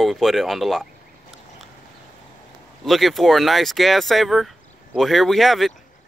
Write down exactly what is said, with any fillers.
we put it on the lot. Looking for a nice gas saver? Well, here we have it.